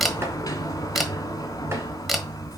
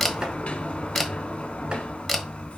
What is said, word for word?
(no speech)